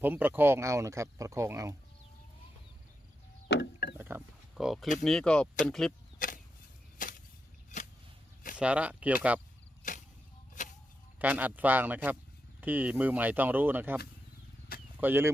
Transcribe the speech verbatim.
ผมประคองเอานะครับประคองเอานะครับก็คลิปนี้ก็เป็นคลิปสาระเกี่ยวกับการอัดฟางนะครับที่มือใหม่ต้องรู้นะครับก็อย่าลืม